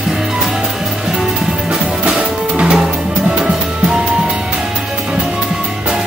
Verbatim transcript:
(no speech)